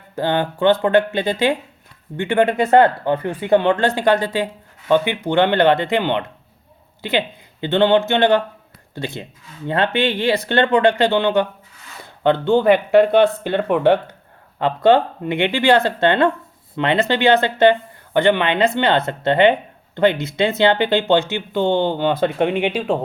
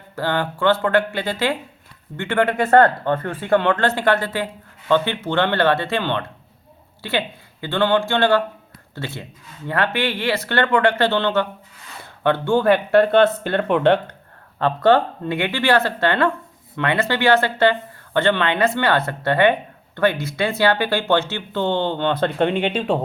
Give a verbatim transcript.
Cross product लेते थे B to vector के साथ और फिर उसी का मॉडुलस निकालते थे और फिर पूरा में लगाते थे मॉड। ठीक है, ये दोनों मॉड क्यों लगा? तो देखिए यहाँ पे ये स्केलर प्रोडक्ट है दोनों का, और दो वेक्टर का स्केलर प्रोडक्ट आपका नेगेटिव भी आ सकता है ना, माइनस में भी आ सकता है। और जब माइनस में आ सकता है तो भाई डिस्टेंस यहाँ पे कहीं पॉजिटिव तो सॉरी कभी नेगेटिव तो